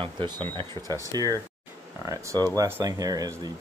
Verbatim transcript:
There's some extra tests here. Alright, so last thing here is the